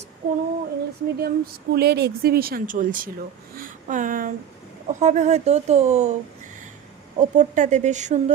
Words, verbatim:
কোনো English medium স্কুলের exhibition চলছিল হবে হয়তো, তো ওপরটাতে বেশ সুন্দর